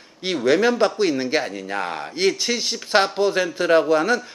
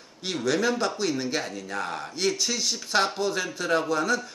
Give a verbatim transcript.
이 외면받고 있는 게 아니냐. 이 칠십사 퍼센트라고 하는